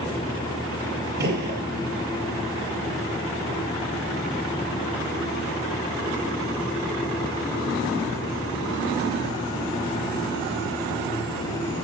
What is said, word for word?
(no speech)